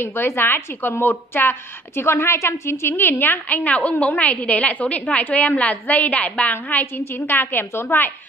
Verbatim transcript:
với giá chỉ còn một chỉ còn hai trăm chín mươi chín nghìn nhá. Anh nào ưng mẫu này thì để lại số điện thoại cho em là dây đại bàng hai chín chín k kèm số điện thoại.